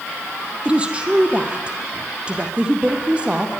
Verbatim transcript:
It is true that, directly he bit it himself,